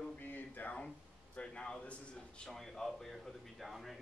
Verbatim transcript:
It'll be down right now. This isn't showing it up, but your hood will be down right now.